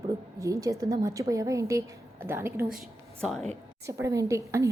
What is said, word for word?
ఇప్పుడు ఏం చేస్తుందో మర్చిపోయావా ఏంటి, దానికి నువ్వు చెప్పడం ఏంటి అని